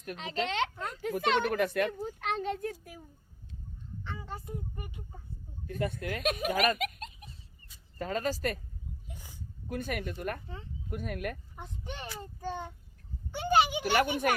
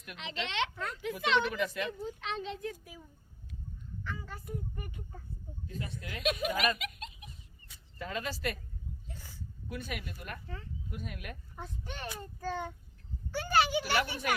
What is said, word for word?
भूत कुठे कुठे असतात? तिथं असते झाडात झाडात असते. कोणी सांगितलं तुला? कोणी सांगितलं तुला? कोणी सांगितलं?